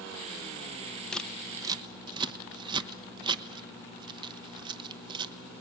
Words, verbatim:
(no speech)